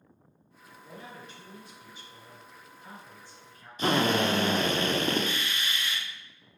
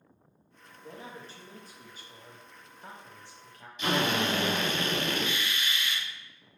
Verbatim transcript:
Then add a two-minute speech for her, confidence and captain.